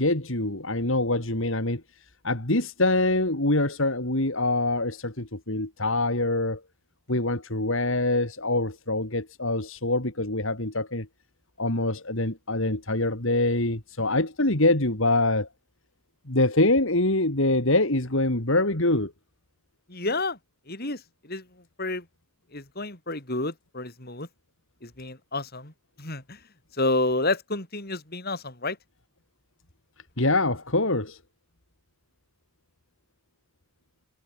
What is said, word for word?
get you. I know what you mean. I mean, at this time we are start, we are starting to feel tired. We want to rest. Our throat gets all sore because we have been talking almost the, the entire day. So I totally get you, but the thing is, the day is going very good. Yeah, it is. It is pretty. It's going pretty good, pretty smooth. It's been awesome. So let's continue being awesome, right? Yeah, of course.